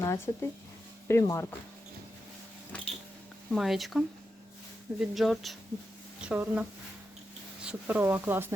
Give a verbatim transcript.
дев'ятнадцятий, Primark. Маєчка від Джордж, чорна. Суперова, класна.